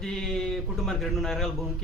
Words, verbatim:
కుటుంబానికి రెండున్నర ఎకరాల భూమికి